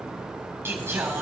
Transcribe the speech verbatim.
Git ya.